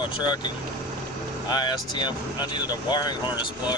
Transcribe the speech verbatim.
Trucking I S T M, I needed a wiring harness plug.